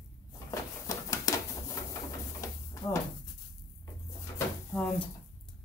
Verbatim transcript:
Oh. Um,